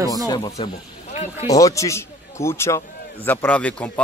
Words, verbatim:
C'est bon, c'est bon, c'est bon. Hoćeš kuća za pravi kompas?